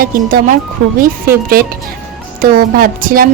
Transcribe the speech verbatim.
কিন্তু আমার খুবই ফেভারিট। তো ভাবছিলাম